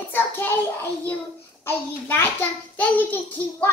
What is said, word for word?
it's okay and you and you like them, then you can keep watching.